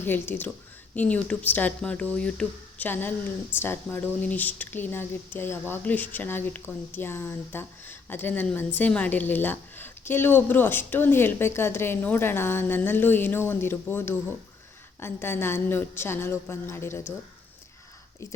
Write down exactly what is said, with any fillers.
ಹೇಳ್ತಿದ್ರು, ನೀನು YouTube start ಮಾಡು, ಯೂಟ್ಯೂಬ್ ಚಾನಲ್ ಸ್ಟಾರ್ಟ್ ಮಾಡು, ನೀನು ಇಷ್ಟು ಕ್ಲೀನಾಗಿರ್ತೀಯ, ಯಾವಾಗಲೂ ಇಷ್ಟು ಚೆನ್ನಾಗಿ ಇಟ್ಕೊತೀಯ ಅಂತ. ಆದರೆ ನನ್ನ ಮನಸ್ಸೇ ಮಾಡಿರಲಿಲ್ಲ. ಕೆಲವೊಬ್ಬರು ಅಷ್ಟೊಂದು ಹೇಳಬೇಕಾದ್ರೆ ನೋಡೋಣ ನನ್ನಲ್ಲೂ ಏನೋ ಒಂದು ಇರ್ಬೋದು ಅಂತ ನಾನು ಚಾನಲ್ ಓಪನ್ ಮಾಡಿರೋದು.